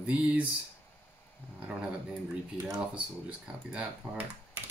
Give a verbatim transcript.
these. I don't have it named repeat alpha, so we'll just copy that part.